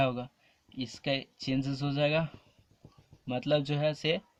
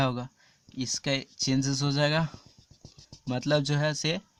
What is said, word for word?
होगा, इसका चेंजेस हो जाएगा, मतलब जो है से